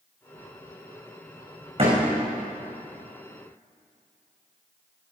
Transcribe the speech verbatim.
(no speech)